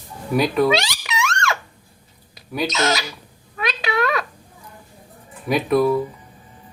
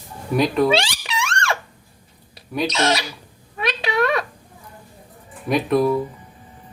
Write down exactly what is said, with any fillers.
मिट्टू मिट्टू मिट्टू